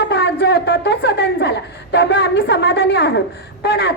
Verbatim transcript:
भाग जो होता तो सदन झाला, त्यामुळे आम्ही समाधानी आहोत. पण